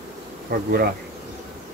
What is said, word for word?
Procurar